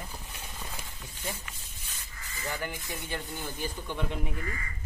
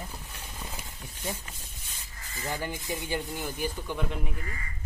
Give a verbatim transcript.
इससे ज़्यादा मिक्सचर की जरूरत नहीं होती है इसको कवर करने के लिए।